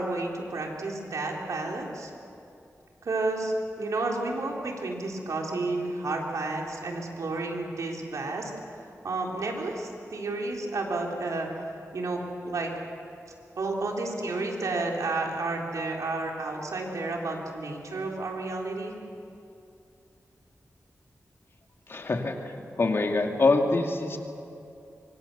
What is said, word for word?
way to practice that balance. Because, you know, as we move between discussing hard facts and exploring this vast, um, nebulous theories about, uh, you know, like all, all these theories that uh, are there are outside there about the nature of our reality. Oh my god, all this is